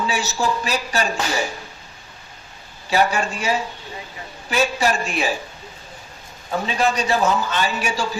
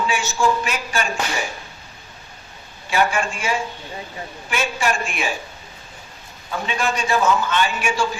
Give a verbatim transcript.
ने इसको पैक कर दिया है। क्या कर दिया है? पैक कर दिया है। हमने कहा कि जब हम आएंगे तो फिर